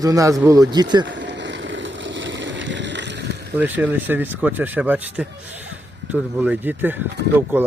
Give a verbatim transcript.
У нас було діти, лишилися від скотча, ще бачите, тут були діти, довкола